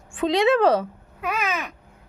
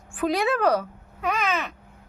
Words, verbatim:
ফুলিয়ে দেবো? হ্যাঁ।